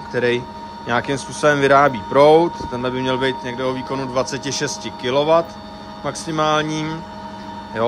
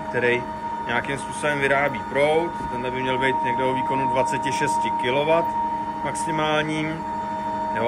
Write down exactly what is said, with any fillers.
který nějakým způsobem vyrábí proud. Tenhle by měl být někde o výkonu dvacet šest kilowattů maximálním. Jo,